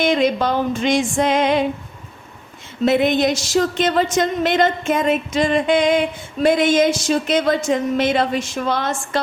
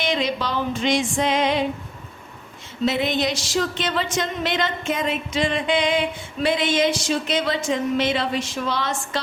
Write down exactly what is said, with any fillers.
मेरे बाउंड्रीज है, मेरे यीशु के वचन मेरा कैरेक्टर है, मेरे यीशु के वचन मेरा विश्वास का